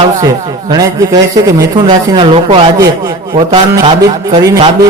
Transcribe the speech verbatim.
આવશે। ગણેશજી કહે છે કે મિથુન રાશિના લોકો આજે પોતાને સાબિત કરીને સાબિત